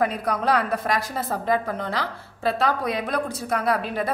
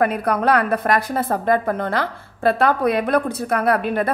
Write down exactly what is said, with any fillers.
பண்ணியிருக்காங்களோ அந்த ஃப்ராக்ஷனை சப்ட்ராக்ட் பண்ணோன்னா பிரதாப் எவ்வளோ குடிச்சிருக்காங்க அப்படின்றத